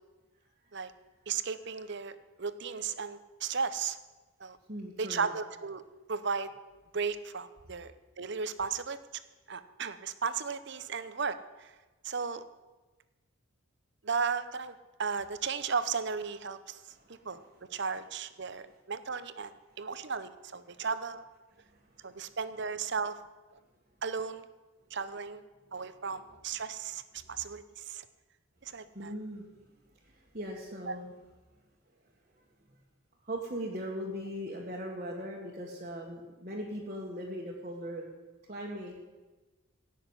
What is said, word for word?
like escaping their routines and stress. So Mm, they correct. struggle to provide break from their daily responsibility, uh, responsibilities and work. So the kind of, uh, the change of scenery helps people recharge their mentally and emotionally. So they travel. So they spend their self alone, traveling away from stress, responsibilities, just like that. Yeah, so hopefully there will be a better weather because um, many people live in a colder climate